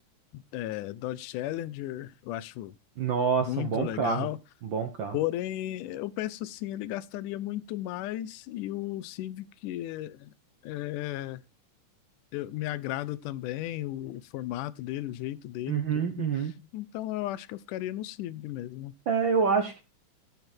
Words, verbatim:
é, Dodge Challenger, eu acho Nossa, um muito bom carro. legal. Um bom carro. Porém, eu penso assim, ele gastaria muito mais e o Civic é, é, eu- me agrada também, o, o formato dele, o jeito dele, Uhum, tudo. uhum. Então eu acho que eu ficaria no Civic mesmo. É, eu acho.